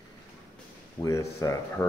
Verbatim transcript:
with uh, her